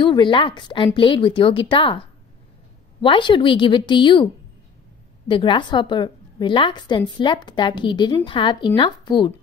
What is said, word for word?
You relaxed and played with your guitar. Why should we give it to you? The grasshopper relaxed and slept that he didn't have enough food.